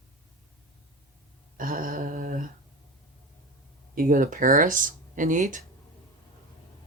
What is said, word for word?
Uh, you go to Paris and eat?